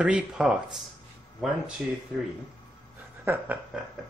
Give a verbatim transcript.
Three parts. One, two, three.